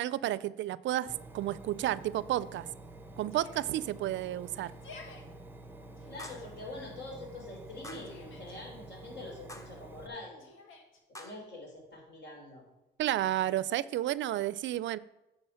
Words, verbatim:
algo para que te la puedas como escuchar, tipo podcast. Con podcast sí se puede usar. Claro, porque bueno, todos estos streaming, en general, mucha gente los escucha como radio. Porque no es que los estás mirando. Claro, ¿sabes qué bueno? Decir, bueno,